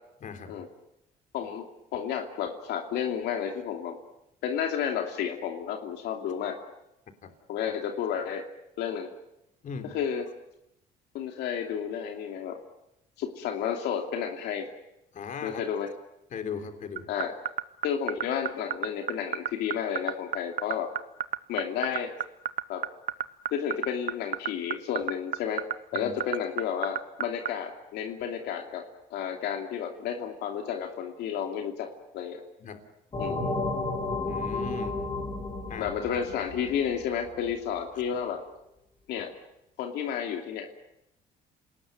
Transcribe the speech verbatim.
อืมผมผมอยากแบบฝากเรื่องมากเลยที่ผมแบบเป็นน่าจะเป็นอันดับสี่ของผมแล้วผมชอบดูมากผมอยากจะพูดไว้เรื่องหนึ่งอืมก็คือคุณเคยดูเรื่องไอ้นี่ไหมแบบสุขสันต์วันโสดเป็นหนังไทยอ่าคุณครับเคยดูไหม เคยดูครับเคยดูอ่าคือผมคิดว่าหนังเรื่องนี้เป็นหนังที่ดีมากเลยนะของไทยเพราะแบบเหมือนได้แบบคือถึงจะเป็นหนังผีส่วนหนึ่งใช่ไหมแต่ก็จะเป็นหนังที่แบบว่าบรรยากาศเน้นบรรยากาศกับอ่าการที่แบบได้ทำความรู้จักกับคนที่เราไม่รู้จักอะไรเงี้ยครับอืมอืมอ่าแบบมันจะเป็นสถานที่ที่หนึ่งใช่ไหมเป็นรีสอร์ทที่ว่าแบบเนี่ยคนที่มาอยู่ที่เนี่ย